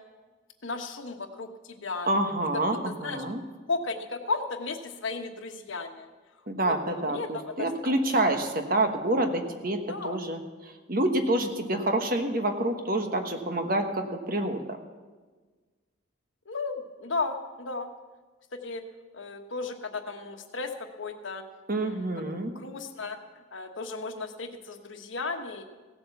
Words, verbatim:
на шум вокруг тебя. Ты Ага, как будто, знаешь, ага. в коконе каком-то вместе со своими друзьями. Вот, Да-да-да, мне то это есть ты подостальное. отключаешься, да, от города, тебе это Да. тоже люди тоже тебе, хорошие люди вокруг тоже так же помогают, как и природа. Ну да, да. Кстати, э, тоже, когда там стресс какой-то, м, как Мгм. грустно, э, тоже можно встретиться с друзьями